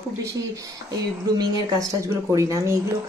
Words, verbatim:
খুব বেশি এই গ্রুমিং এর কাজ টাজগুলো করি না, আমি এগুলো